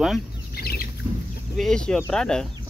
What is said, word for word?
Where is your brother?